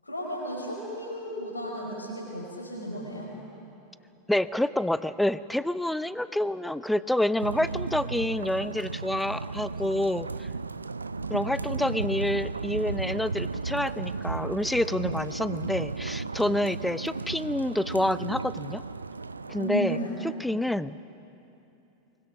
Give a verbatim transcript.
네. 그랬던 것 같아요. 예. 대부분 생각해 보면 그랬죠. 왜냐면 활동적인 여행지를 좋아하고 그런 활동적인 일 이후에는 에너지를 또 채워야 되니까 음식에 돈을 많이 썼는데 저는 이제 쇼핑도 좋아하긴 하거든요. 근데 쇼핑은